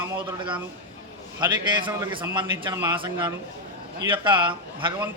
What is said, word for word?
దామోదరుడు గాను హరికేశవులకి సంబంధించిన మాసం గాను ఈ యొక్క భగవంతుడు